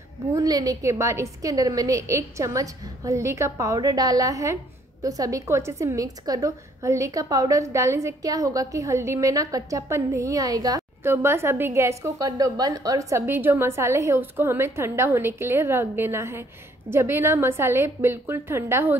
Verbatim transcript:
भून लेने के बाद इसके अंदर मैंने एक चम्मच हल्दी का पाउडर डाला है। तो सभी को अच्छे से मिक्स कर दो। हल्दी का पाउडर डालने से क्या होगा कि हल्दी में ना कच्चापन नहीं आएगा। तो बस अभी गैस को कर दो बंद और सभी जो मसाले हैं उसको हमें ठंडा होने के लिए रख देना है। जब ये ना मसाले बिल्कुल ठंडा हो